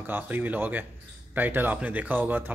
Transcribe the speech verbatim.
का आखिरी व्लॉग है। टाइटल आपने देखा होगा,